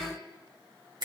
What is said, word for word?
(no speech)